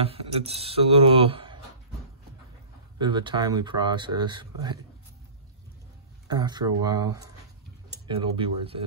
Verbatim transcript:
It's a little bit of a timely process, but after a while, it'll be worth it.